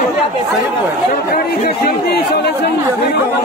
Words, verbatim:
सरकारी का जल्दी सॉल्यूशन